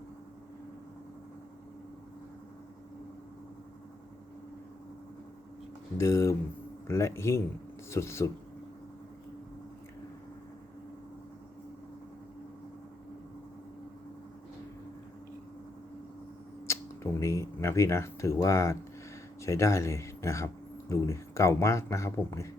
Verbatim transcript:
ดื่มและหิ้งสุดๆตรงนี้นะพี่นะถือว่าใช้ได้เลยนะครับดูนี่เก่ามากนะครับผมนี่